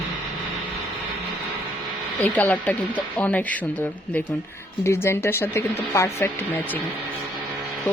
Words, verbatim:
এই কালারটা কিন্তু অনেক সুন্দর, দেখুন ডিজাইনটার সাথে কিন্তু পারফেক্ট ম্যাচিং।